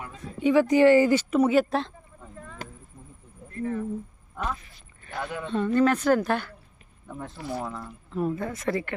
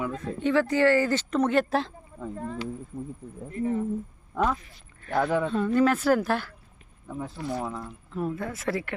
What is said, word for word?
ಇವತ್ತು ಇದಿಷ್ಟು ಮುಗಿಯತ್ತಾ? ನಿಮ್ಮ ಹೆಸರು ಎಂತ? ನಮ್ಮ ಹೆಸರು ಮೋಹನ. ಹೌದಾ, ಸರಿ.